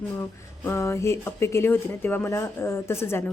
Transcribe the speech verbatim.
हे अप्पे केले होते ना तेव्हा मला तसं जाणवलं.